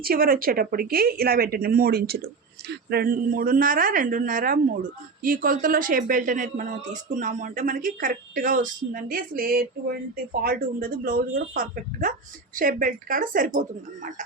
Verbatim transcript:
చివరి వచ్చేటప్పటికి ఇలా పెట్టండి మూడు ఇంచులు, రెండు మూడున్నర రెండున్నర మూడు ఈ కొలతలో షేప్ బెల్ట్ అనేది మనం తీసుకున్నాము అంటే మనకి కరెక్ట్గా వస్తుందండి. అసలు ఎటువంటి ఫాల్ట్ ఉండదు, బ్లౌజ్ కూడా పర్ఫెక్ట్గా షేప్ బెల్ట్ కాడ సరిపోతుంది అనమాట.